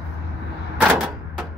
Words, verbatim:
(no speech)